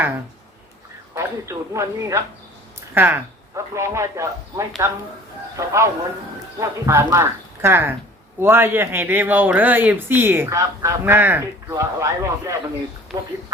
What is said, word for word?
ขอพิสูจน์งวดนี้ครับค่ะรับรองว่าจะไม่ทำสะเพร่าเหมือนงวดที่ผ่านมาค่ะว่าอย่าให้ได้เว้าเด้อ เอฟ ซีครับครับน่าหลายรอบแล้วมันนี่บ่ผิด